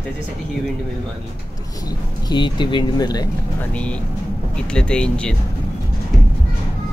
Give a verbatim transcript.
त्याच्यासाठी ही विंडमिल मारली. ही ही ती विंडमिल आहे आणि इथले ते इंजिन.